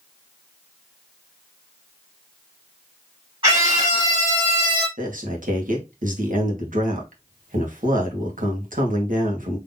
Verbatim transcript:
This, I take it, is the end of the drought, and a flood will come tumbling down from